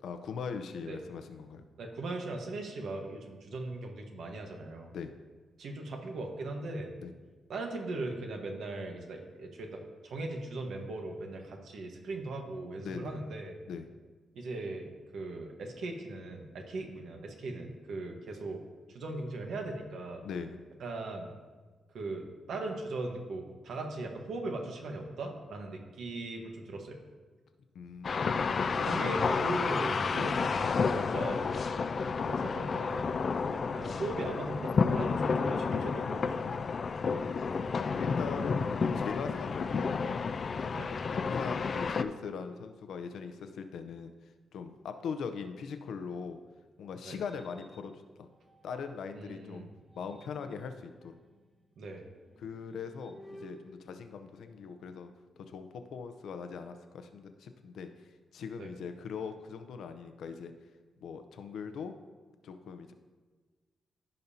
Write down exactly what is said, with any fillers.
아, 구마유시 네. 말씀하신 건가요? 네, 구마유시랑 스매시가 요즘 주전 경쟁 좀 많이 하잖아요. 네, 지금 좀 잡힌 것 같긴 한데 네, 다른 팀들은 그냥 맨날 이제 애초에 딱 정해진 주전 멤버로 맨날 같이 스크림도 하고 네, 연습을 네, 하는데 네, 이제 그 에스케이티는 아니 K 뭐냐 에스케이는 그 계속 주전 경쟁을 해야 되니까 네, 약간 그 다른 주전 뭐다 같이 약간 호흡을 맞출 시간이 없다라는 느낌을 좀 들었어요. 음, 이게 호흡을 맞추기가 호흡이 안 맞는다라는 생각을 지금 들었거든요. 일단은 제가 생각할 때 제우스라는 선수가 예전에 있었을 때는 좀 압도적인 피지컬로 뭔가 네. 시간을 많이 벌어줬다. 다른 라인들이 좀 음, 마음 편하게 할 수 있도록. 네. 그래서 이제 좀 더 자신감도 생기고 그래서 더 좋은 퍼포먼스가 나지 않았을까 싶- 싶은데 지금 네. 이제 그러 그 정도는 아니니까 이제 뭐 정글도 조금 이제